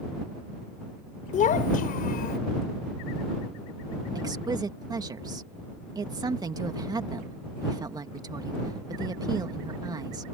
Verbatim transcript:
Your turn. Exquisite pleasures. It's something to have had them, I felt like retorting, but the appeal in her eyes